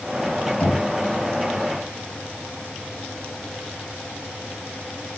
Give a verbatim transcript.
(no speech)